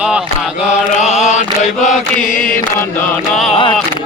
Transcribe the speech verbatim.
সাগৰ Devaki নন্দন